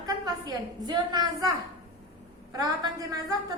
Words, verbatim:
Kan pasien jenazah, perawatan jenazah